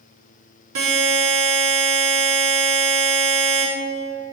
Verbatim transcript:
(no speech)